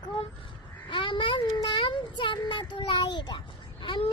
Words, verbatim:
আলাইকুম, আমার নাম জান্নাতুল আইরা। আমি